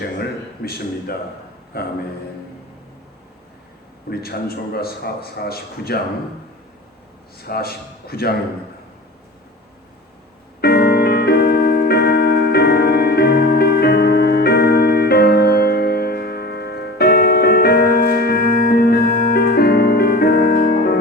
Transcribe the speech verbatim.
을 믿습니다. 아멘. 우리 찬송가 사십구 장 사십구 장입니다.